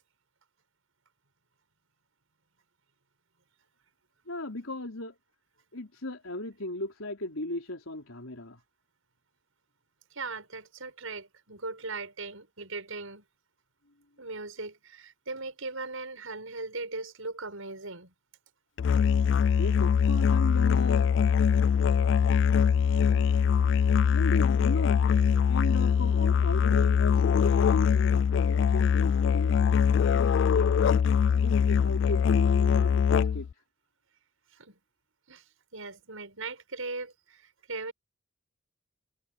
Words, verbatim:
Yeah, because uh, it's uh, everything looks like a delicious on camera. Yeah, that's a trick. Good lighting, editing, music. They make even an unhealthy dish look amazing. Yes, of course, and uh, and uh, you know, and uh, from al- also also the lighting makes the kitchen cozy. It's like a stepping inside a movie uh, skit. Yes, midnight crave craving